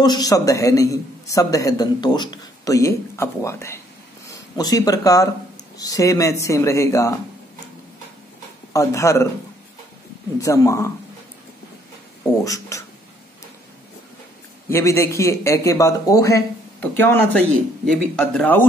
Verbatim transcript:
तोष्ट शब्द है नहीं, शब्द है दंतोष्ट, तो ये अपवाद है। उसी प्रकार सेम एज सेम रहेगा, अधर जमा ओष्ठ। ये भी देखिए ए के बाद ओ है तो क्या होना चाहिए, ये भी अद्राउ